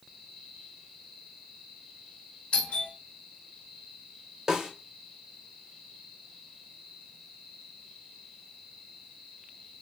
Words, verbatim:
(no speech)